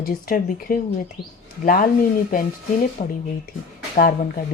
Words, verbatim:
register बिखरे हुए थे, लाल नीली पेंसिलें पड़ी हुई थी, कार्बन का